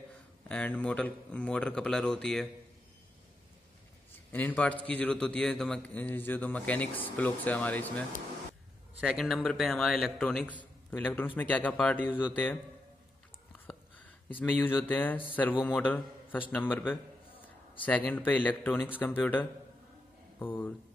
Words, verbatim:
And motor motor coupler होती है। इन इन parts की ज़रूरत होती है तो जो तो मैकेनिक्स ब्लॉक्स है हमारे इसमें। सेकंड नंबर पे हमारा इलेक्ट्रॉनिक्स। तो इलेक्ट्रॉनिक्स में क्या क्या पार्ट यूज़ होते हैं, इसमें यूज होते हैं सर्वो मोटर फर्स्ट नंबर पे, सेकंड पे इलेक्ट्रॉनिक्स कंप्यूटर, और